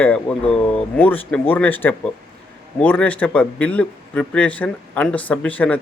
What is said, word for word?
ಒಂದು ಮೂರು ಮೂರನೇ ಸ್ಟೆಪ್ ಮೂರನೇ step bill preparation and submission